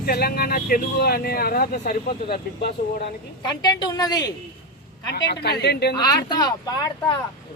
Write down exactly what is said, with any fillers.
తెలంగాణ తెలుగు అనే అర్హత సరిపోతుందా బిగ్ బాస్ పోవడానికి? కంటెంట్ ఉన్నది, కంటెంట్ కంటెంట్ పాడతా పాడతా